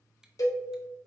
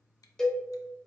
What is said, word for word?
(no speech)